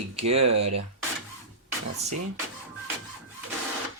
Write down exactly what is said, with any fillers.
Good. Let's see.